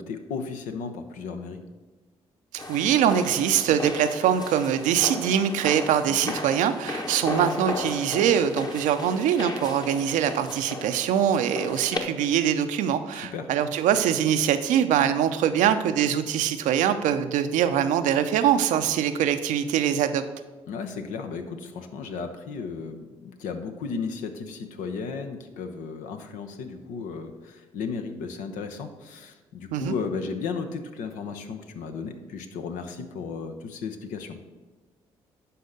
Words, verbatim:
Voté officiellement par plusieurs mairies. Oui, il en existe. Des plateformes comme Decidim, créées par des citoyens, sont maintenant utilisées euh, dans plusieurs grandes villes hein, pour organiser la participation et aussi publier des documents. Super. Alors tu vois, ces initiatives, ben, elles montrent bien que des outils citoyens peuvent devenir vraiment des références hein, si les collectivités les adoptent. Ouais, c'est clair. Bah, écoute, franchement, j'ai appris euh, qu'il y a beaucoup d'initiatives citoyennes qui peuvent euh, influencer du coup euh, les mairies. Bah, c'est intéressant. Du coup, euh, Mhm. bah, j'ai bien noté toutes les informations que tu m'as données, puis je te remercie pour euh, toutes ces explications.